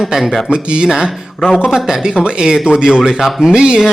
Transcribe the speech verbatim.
แต่งแบบเมื่อกี้นะเราก็มาแตะที่คำว่า A ตัวเดียวเลยครับนี่ฮะ